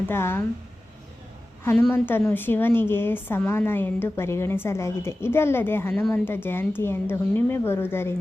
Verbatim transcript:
ಹನುಮಂತನು ಶಿವನಿಗೆ ಸಮಾನ ಎಂದು ಪರಿಗಣಿಸಲಾಗಿದೆ. ಇದಲ್ಲದೆ ಹನುಮಂತ ಜಯಂತಿ ಎಂದು ಹುಣ್ಣಿಮೆ ಬರುವುದರಿಂದ